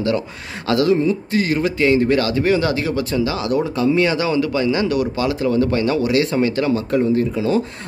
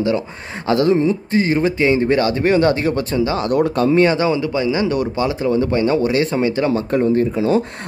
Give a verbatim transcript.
வந்துடும். அதாவது நூற்றி இருபத்தி ஐந்து பேர், அதுவே வந்து அதிகபட்சம் தான். அதோட கம்மியாக தான் வந்து பார்த்தீங்கன்னா இந்த ஒரு பாலத்தில் வந்து பார்த்தீங்கன்னா ஒரே சமயத்தில் மக்கள் வந்து இருக்கணும்.